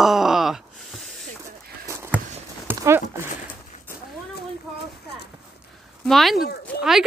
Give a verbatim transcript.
Ah. Uh, I want to win Carl's pack. Mine, I